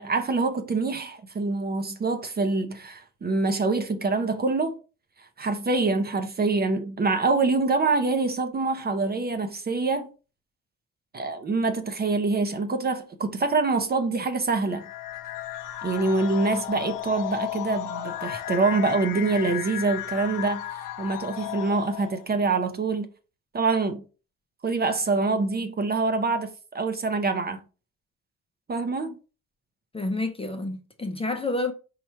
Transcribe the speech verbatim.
عارفة اللي هو كنت ميح في المواصلات، في المشاوير، في الكلام ده كله. حرفيا حرفيا مع أول يوم جامعة جالي صدمة حضارية نفسية. ما تتخيليهاش. أنا كنت كنت فاكرة إن المواصلات دي حاجة سهلة، يعني والناس بقى ايه بتقعد بقى كده ب- باحترام بقى، والدنيا لذيذة والكلام ده، وما تقفي في الموقف هتركبي على طول. طبعا خدي بقى الصدمات دي كلها ورا بعض في أول سنة جامعة. فاهمة؟ فهماكي اه. انت انت عارفة بقى،